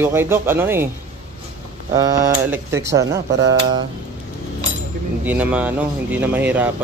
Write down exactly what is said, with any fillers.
Okay Doc, ano na eh, uh, electric sana para hindi na ma, ano, hindi na mahirapan.